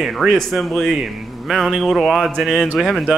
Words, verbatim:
and reassembly and mounting little odds and ends. We haven't done